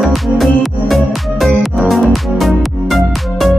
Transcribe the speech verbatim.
(no speech)